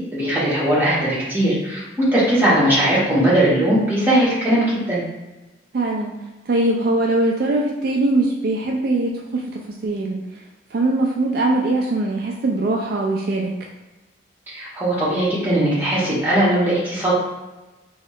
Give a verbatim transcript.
بيخلّي الحوار أهدى بكتير، والتركيز على مشاعركم بدل اللوم بيسهّل الكلام جدًا. فعلًا. طيب هو لو الطرف التاني مش بيحب يدخل في تفاصيل، فأنا المفروض أعمل إيه عشان يحس براحة ويشارك؟ هو طبيعي جدًا إنِّك تحسّي بقلق لو لقيتِ صدى